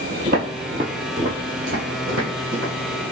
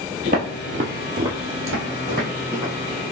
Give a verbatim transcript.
(no speech)